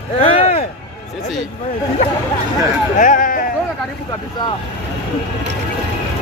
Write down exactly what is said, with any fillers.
Eh. Sisi. Eh. Karibu kabisa.